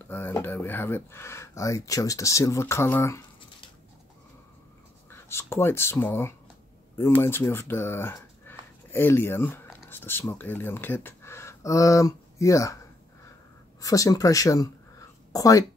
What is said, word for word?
and there we have it. I chose the silver color. It's quite small. It reminds me of the Alien. It's the Smoke Alien kit. Um, yeah, first impression, quite